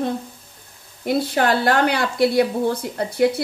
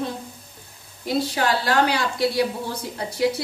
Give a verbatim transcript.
हूँ। इंशाल्लाह मैं आपके लिए बहुत सी अच्छी अच्छी